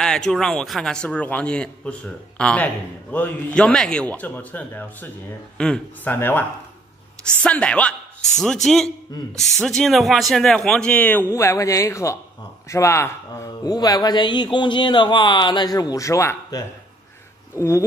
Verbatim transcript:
哎，就让我看看是不是黄金。不是啊，卖给你，我有要卖给我。这么称的十斤，嗯，三百万。三百万十斤，嗯，十斤的话，现在黄金五百块钱一克，啊，是吧？呃，五百块钱一公斤的话，那是五十万。对，五。